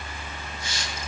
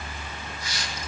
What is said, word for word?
(no speech)